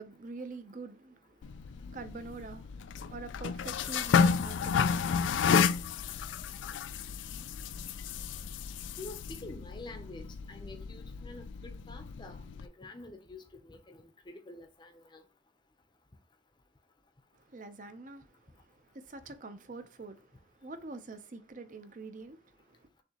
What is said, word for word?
really good carbonara or a perfectly You know, speaking my language, I'm a huge fan of good pasta. My grandmother used to make an incredible lasagna. lasagna is such a comfort food. What was her secret ingredient?